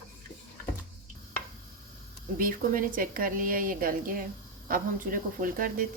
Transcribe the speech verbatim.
Beef को मैंने check कर लिया, ये गल गया है। अब हम चूल्हे को फुल कर देते